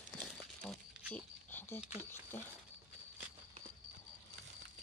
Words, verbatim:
こっち出てきて、